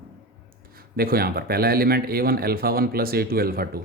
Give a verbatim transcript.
देखो यहाँ पर पहला element A one alpha one plus A to alpha two,